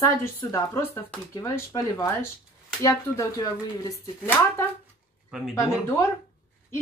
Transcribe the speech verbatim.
садишь сюда, просто втыкиваешь, поливаешь. И оттуда у тебя вырастет мята, помидор, помидор